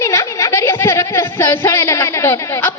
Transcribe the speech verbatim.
तरी असं रक्त सळसळायला लागतं.